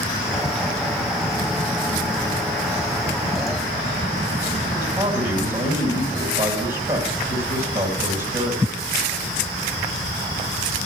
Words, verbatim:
Poverty was only improved by the respect which was felt for his ability.